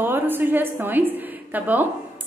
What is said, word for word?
Adoro sugestões, tá bom?